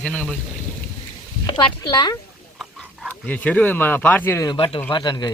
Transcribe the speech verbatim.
పట్ల చెరువు మన పాట చెరువు బట్ట పట్టడానికి